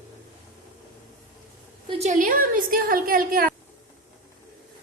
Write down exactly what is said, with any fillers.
तो चलिए हम इसके हल्के हल्के